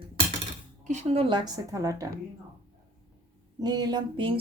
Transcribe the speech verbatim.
কি সুন্দর লাগছে থালাটা। নিয়ে নিলাম পিঙ্ক